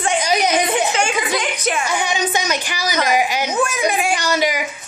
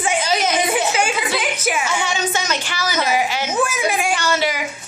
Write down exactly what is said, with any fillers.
Like, oh yeah, his, his favorite picture. I had him sign my calendar, and wait a minute, calendar